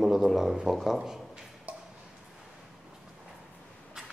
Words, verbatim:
Me lo doblaba en enfocados.